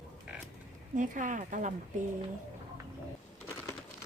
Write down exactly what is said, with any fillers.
นี่ค่ะกะหล่ำปี